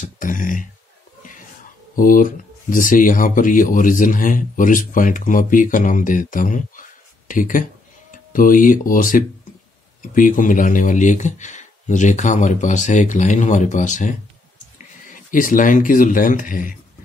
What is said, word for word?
सकता है। और जैसे यहाँ पर ये ओरिजिन है और इस पॉइंट को मैं पी का नाम दे देता हूँ, ठीक है। तो ये ओ से पी को मिलाने वाली एक रेखा हमारे पास है, एक लाइन हमारे पास है। इस लाइन की जो लेंथ है